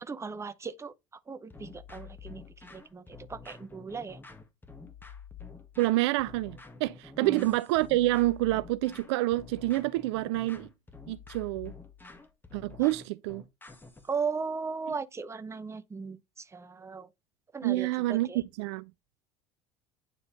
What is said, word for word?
Aduh kalau wajik tuh aku lebih nggak tahu lagi nih bikinnya gimana, itu pakai gula ya? Gula merah kan ya? Eh, tapi di Hmm. tempatku ada yang gula putih juga loh, jadinya tapi diwarnain i- hijau. Bagus gitu. Oh, wajik warnanya hijau. Pernah lihat Iya, juga warnanya deh. hijau.